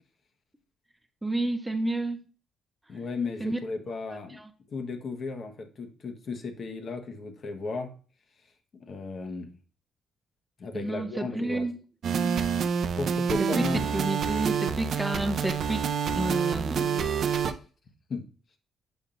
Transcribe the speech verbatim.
Oui, c'est mieux. Ouais, mais C'est je mieux pourrais pas l'avion. tout découvrir, en fait, tout- tout- tous ces pays-là que je voudrais voir. Euh, avec Non, c'est l'avion, tu vois. plus, Pour- c'est plus Pourquoi? sécurisé, c'est plus calme, c'est plus, euh,